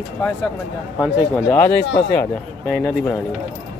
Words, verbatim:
पाँच सौ इकवंजा पाँच सौ इकवंजा आ जा इस पासे आ जा मैं इन्हां दी बनानी है